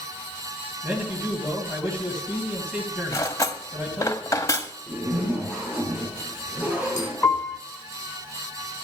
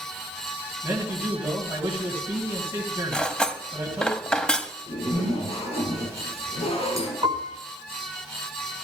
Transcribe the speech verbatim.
Then if you do go, I wish you a speedy and safe journey. But I told